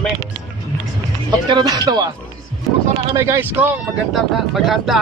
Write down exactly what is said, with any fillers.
Ba't ka natatawa? Gusto na kami guys kung magandang maghanda